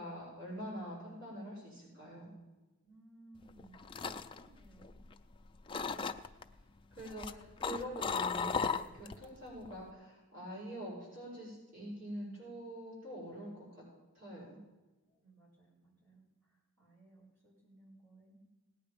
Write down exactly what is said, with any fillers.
얼마나 판단을 할 수 있을까요? 음 그러게요. 그래서 그런 거 있잖아요. 교통사고가 아예 없어지기는 좀 또 어려울 것 같아요. 음 맞아요, 맞아요. 아예 없어지는 거엔